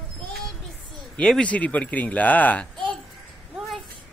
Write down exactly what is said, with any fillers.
ABCD படிக்கிறீங்களா?